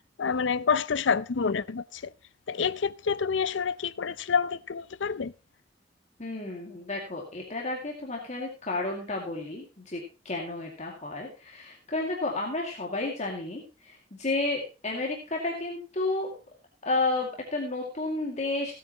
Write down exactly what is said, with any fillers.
আ মানে কষ্টসাধ্য মনে হচ্ছে। তো এক্ষেত্রে তুমি আসলে কি করেছিলে আমাকে একটু বলতে পারবে? হুম, দেখো, এটার আগে তোমাকে আমি কারণটা বলি যে কেন এটা হয়। কারণ দেখো, আমরা সবাই জানি যে আমেরিকাটা কিন্তু আহ, একটা নতুন দেশ